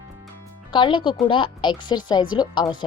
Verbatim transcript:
కళ్ళకు కూడా ఎక్సర్సైజులు అవసరం.